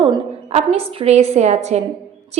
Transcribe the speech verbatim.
ধরুন আপনি স্ট্রেসে আছেন,